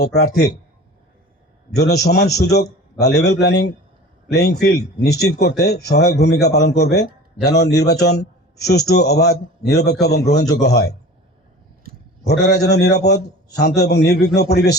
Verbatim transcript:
ও প্রার্থীর জন্য সমান সুযোগ বা লেভেল প্ল্যানিং প্লেইং ফিল্ড নিশ্চিত করতে সহায়ক ভূমিকা পালন করবে, যেন নির্বাচন সুষ্ঠু, অবাধ, নিরপেক্ষ এবং গ্রহণযোগ্য হয়। ভোটাররা যেন নিরাপদ, শান্ত এবং নির্বিঘ্ন পরিবেশে